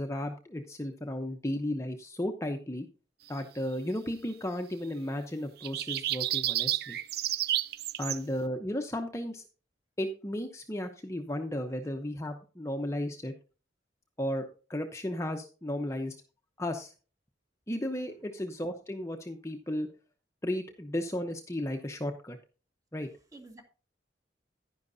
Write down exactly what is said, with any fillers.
wrapped itself around daily life so tightly that uh, you know people can't even imagine a process working honestly. And uh, you know sometimes it makes me actually wonder whether we have normalized it or corruption has normalized us. Either way, it's exhausting watching people treat dishonesty like a shortcut, right? Exactly.